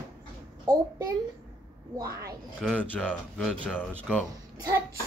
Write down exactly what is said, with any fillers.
Open wide. Good job. Good job. Let's go. Touch.